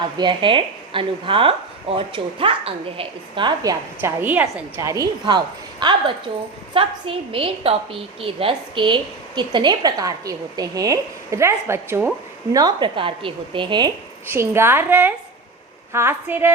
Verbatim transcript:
अव्यय है, अनुभाव और चौथा अंग है इसका व्याभिचारी या संचारी भाव। अब बच्चों सबसे मेन टॉपिक कि रस के कितने प्रकार के होते हैं। रस बच्चों नौ प्रकार के होते हैं। श्रृंगार रस, हास्य रस,